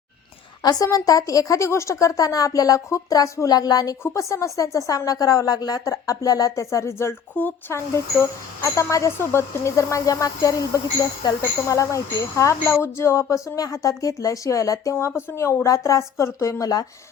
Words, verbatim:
असं म्हणतात, एखादी गोष्ट करताना आपल्याला खूप त्रास होऊ लागला आणि खूपच समस्यांचा सामना करावा लागला तर आपल्याला त्याचा रिझल्ट खूप छान भेटतो. आता माझ्यासोबत तुम्ही जर माझ्या मागच्या रील बघितले असताल तर तुम्हाला माहिती आहे, हा ब्लाऊज जेव्हापासून मी हातात घेतला शिवायला तेव्हापासून एवढा त्रास करतोय मला.